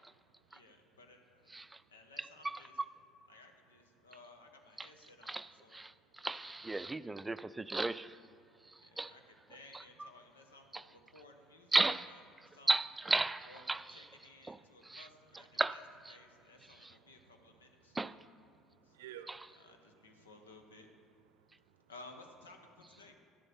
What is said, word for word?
Yeah, but uh, and last time I played, like I is uh I got my headset on, so Yeah, he's in a different situation. yeah, I can dang near talk unless I'm recording music or something, or if I'm checking in to a customer. If that's the case, and that's only gonna be a couple of minutes, so Yeah. I'll just mute for a little bit. Um, what's the topic for today?